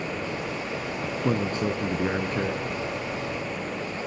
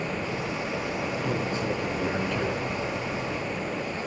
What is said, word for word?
Poi non so come bianche.